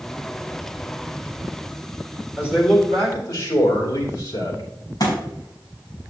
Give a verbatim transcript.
As they looked back at the shore, Lethe said,